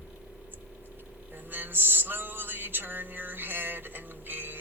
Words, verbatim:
And then slowly turn your head and gaze